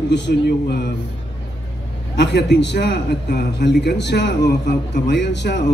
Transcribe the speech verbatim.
Gusto niyong uh, akyatin siya at uh, halikan siya o kamayan siya o